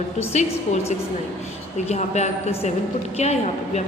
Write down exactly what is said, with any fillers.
To six four six nine. तो यहाँ पे आपका सेवन पुट किया, यहाँ पे भी